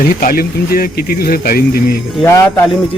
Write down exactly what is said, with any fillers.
ही तालीम तुमची किती दिवसाची तालीम तुम्ही या तालीमीची